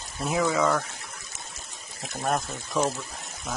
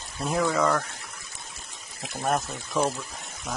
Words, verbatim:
And here we are at the mouth of the culvert.